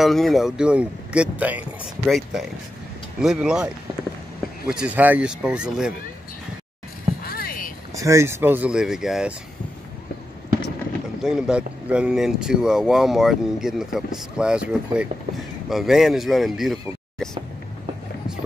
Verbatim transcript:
You know, doing good things, great things, living life, which is how you're supposed to live it. That's how you're supposed to live it, guys. I'm thinking about running into uh, Walmart and getting a couple of supplies real quick. My van is running beautiful, guys.